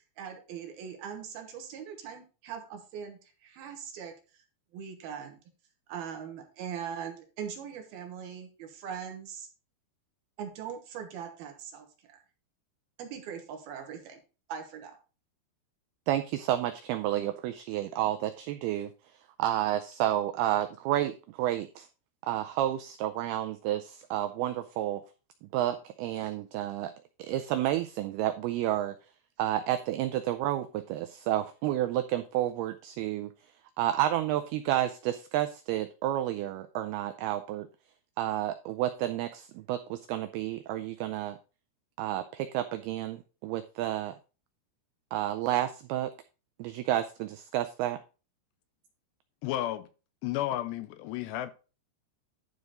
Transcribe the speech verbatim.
at eight A M Central Standard Time. Have a fantastic weekend um, and enjoy your family, your friends, and don't forget that self-care. And be grateful for everything. Bye for now. Thank you so much, Kimberly. Appreciate all that you do. Uh, so, uh, great, great uh, host around this uh, wonderful book. And uh, it's amazing that we are uh, at the end of the road with this. So, we're looking forward to. Uh, I don't know if you guys discussed it earlier or not, Albert, uh, what the next book was going to be. Are you going to uh, pick up again with the uh, last book? Did you guys discuss that? Well, no, I mean, we have